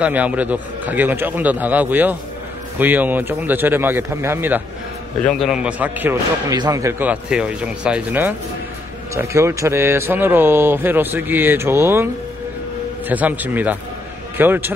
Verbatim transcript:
그다음에 아무래도 가격은 조금 더 나가고요. V형은 조금 더 저렴하게 판매합니다. 이 정도는 뭐 사 킬로그램 조금 이상 될 것 같아요. 이 정도 사이즈는. 자, 겨울철에 손으로 회로 쓰기에 좋은 대삼치입니다. 겨울철